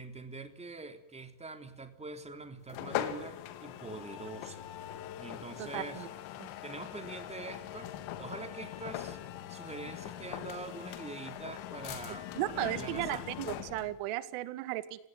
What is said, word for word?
Entender que, que esta amistad puede ser una amistad madura y poderosa. Entonces, Totalmente. tenemos pendiente esto. Ojalá que estas sugerencias te hayan dado algunas ideitas para No, a ver si ya la tengo, ¿sabes? Voy a hacer unas arepitas.